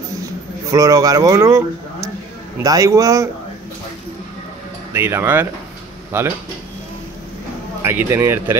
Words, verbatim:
fluorocarbono, d'aigua, de mar, ¿vale? Aquí tenéis el teléfono.